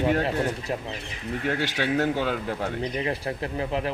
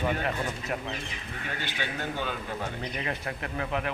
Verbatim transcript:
এখনো বিচার পায়নি। মিডিয়াকে স্ট্রেংথেন করার ব্যাপারে মিডিয়াকে স্ট্রেংথেন ব্যাপারে